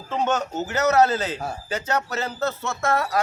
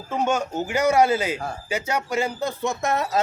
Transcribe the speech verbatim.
कुटुंब उघड्यावर आलेलं आहे त्याच्यापर्यंत स्वतः